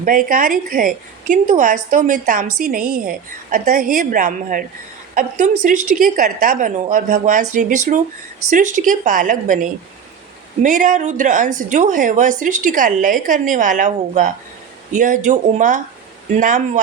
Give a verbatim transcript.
वैकारिक है किंतु वास्तव में तामसी नहीं है। अतः हे ब्राह्मण, अब तुम सृष्टि के कर्ता बनो और भगवान श्री विष्णु सृष्टि के पालक बने। मेरा रुद्र अंश जो है वह सृष्टि का लय करने वाला होगा। यह जो उमा नाम